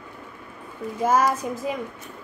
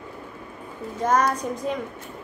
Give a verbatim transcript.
Udah, sim-sim.